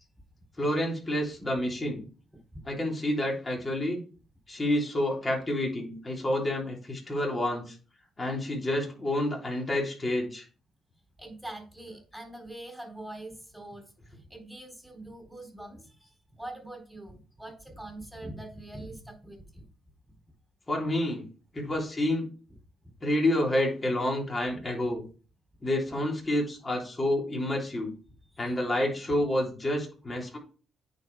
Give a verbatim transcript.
Florence plays the machine. I can see that actually she is so captivating. I saw them a festival once and she just owned the entire stage. Exactly, and the way her voice soars, it gives you goo- goosebumps. What about you? What's a concert that really stuck with you? For me, it was seeing Radiohead a long time ago. Their soundscapes are so immersive and the light show was just mesmerizing.